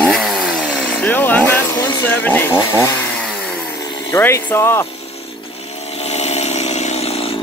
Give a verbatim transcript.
Still M S one seventy. Great saw.